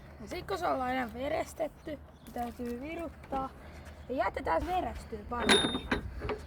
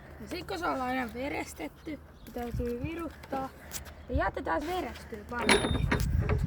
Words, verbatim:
Ja sit kun se ollaan aina verestetty, täytyy viruttaa ja jätetään verestyä paljon.